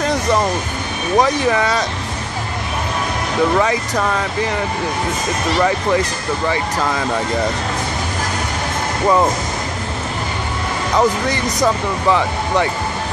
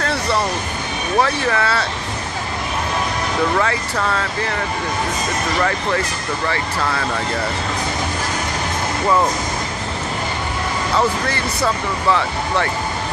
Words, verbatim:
Depends on where you're at, the right time, being at the, at the right place at the right time, I guess. Well, I was reading something about, like,